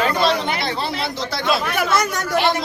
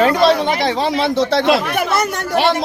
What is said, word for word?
one one though